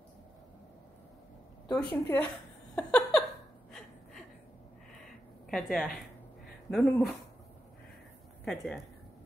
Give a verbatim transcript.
또 쉼표야. 가자. 너는 뭐 가자.